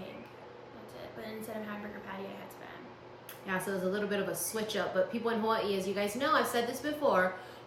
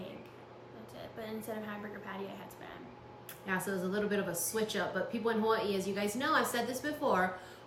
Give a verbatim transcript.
That's it. But instead of hamburger patty, I had spam. Yeah, so it was a little bit of a switch up. But people in Hawaii, as you guys know, I've said this before,